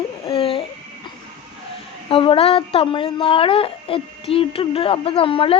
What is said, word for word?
അവിടെ തമിഴ്നാട് എത്തിയിട്ടുണ്ട്. അപ്പം നമ്മൾ